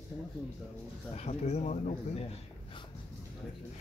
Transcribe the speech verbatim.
Ajá, pero no, no,